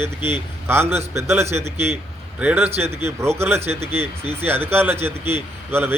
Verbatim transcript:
చేతికి, కాంగ్రెస్ పెద్దల చేతికి, ట్రేడర్స్ చేతికి, బ్రోకర్ల చేతికి, సీసీ అధికారుల చేతికి ఇవాళ